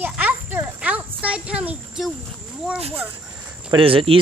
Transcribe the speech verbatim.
After outside time, we do more work. But is it easy?